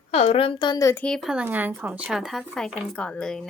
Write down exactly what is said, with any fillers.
ขอเริ่มต้นดูที่พลังงานของชาวธาตุไฟกันก่อนเลย